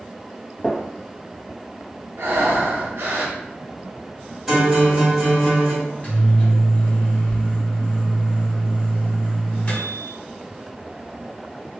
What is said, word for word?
(no speech)